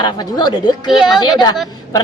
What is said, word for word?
Arafah juga udah deket, iya, maksudnya udah, udah